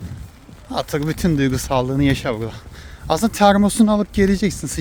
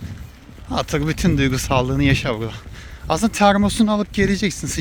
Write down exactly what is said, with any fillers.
Artık bütün duygusallığını yaşa burada. Aslında termosunu alıp geleceksin.